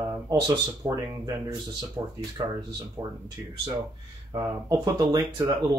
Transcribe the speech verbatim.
Um, also, supporting vendors that support these cars is important too. So um, I'll put the link to that little